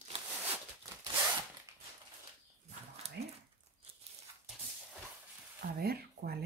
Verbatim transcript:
Vamos a ver. A ver, ¿cuál es?